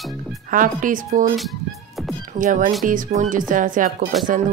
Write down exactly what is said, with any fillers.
Half tea spoon या one teaspoon, जिस तरह से आपको पसंद हो।